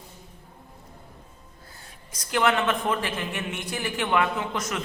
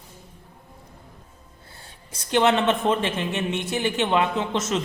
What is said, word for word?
इसके बाद number four देखेंगे, नीचे लिखे वाक्यों को शुद्ध